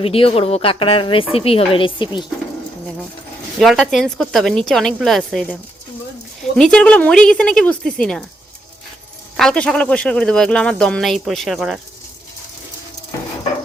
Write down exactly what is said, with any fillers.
Video করবো, কাঁকড়ার recipe হবে, রেসিপি। দেখো জলটা চেঞ্জ করতে হবে, নিচে অনেকগুলো আছে। এই দেখো নিচের গুলো মরে গেছে নাকি বুঝতেছি না, কালকে সকালে পরিষ্কার করে দেবো, এগুলো আমার দম নাই পরিষ্কার করার।